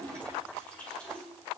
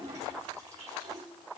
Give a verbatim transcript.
(no speech)